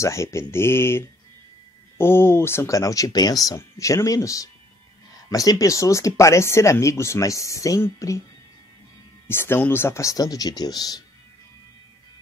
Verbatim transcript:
arrepender, ou são canal de bênção, genuínos. Mas tem pessoas que parecem ser amigos, mas sempre estão nos afastando de Deus.